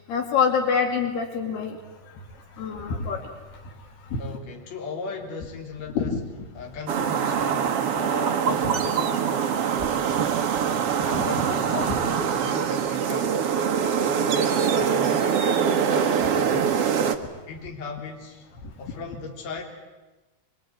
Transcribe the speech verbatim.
uh, for the bad impact in my uh, body. Okay, to avoid those things, let us uh, consider this one. Because eating habits from the child